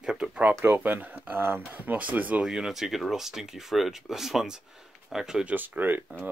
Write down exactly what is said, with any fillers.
kept it propped open. Um, most of these little units you get a real stinky fridge, but this one's actually just great. Uh,